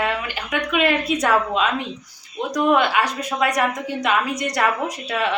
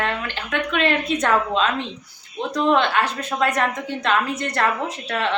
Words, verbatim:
মানে হঠাৎ করে আর কি যাব আমি, ও তো আসবে সবাই জানতো, কিন্তু আমি যে যাব সেটা